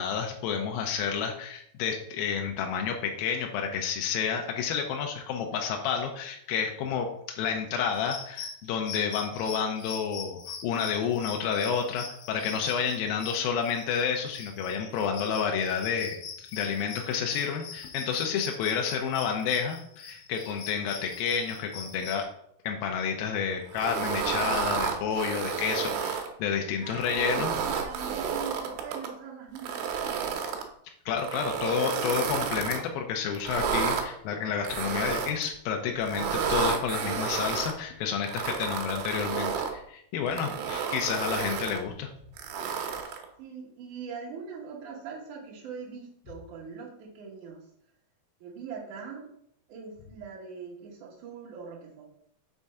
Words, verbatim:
podemos hacerlas de, en tamaño pequeño para que sí sea, aquí se le conoce como pasapalo, que es como la entrada donde van probando una de una, otra de otra, para que no se vayan llenando solamente de eso, sino que vayan probando la variedad de, de alimentos que se sirven. Entonces sí, se pudiera hacer una bandeja que contenga tequeños, que contenga empanaditas de carne mechada, de pollo, de queso, de distintos rellenos. Claro, claro, todo, todo complementa porque se usa aquí, la, en la gastronomía de aquí, prácticamente todo con las mismas salsas, que son estas que te nombré anteriormente. Y bueno, quizás a la gente le gusta. Y, y algunas otras salsas que yo he visto con los tequeños que vi acá, es la de queso azul o roquefort.